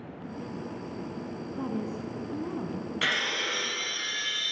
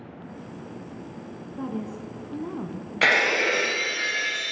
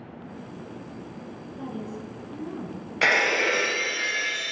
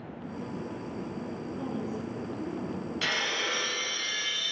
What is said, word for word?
That is, no.